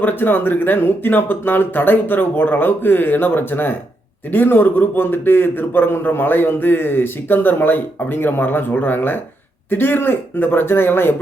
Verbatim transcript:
பிரச்சனை வந்திருக்குதே, நூற்றி நாற்பத்தி நாலு தடை உத்தரவு போடுற அளவுக்கு என்ன பிரச்சனை? திடீர்னு ஒரு குரூப் வந்துட்டு திருப்பரங்குன்ற மலை வந்து சிக்கந்தர் மலை அப்படிங்கிற மாதிரிலாம் சொல்கிறாங்களே, திடீர்னு இந்த பிரச்சனைகள்லாம் எப்படி